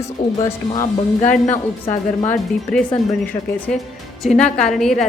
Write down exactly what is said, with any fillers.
ઓગસ્ટમાં બંગાળના ઉપસાગરમાં ડિપ્રેશન બની શકે છે, જેના કારણે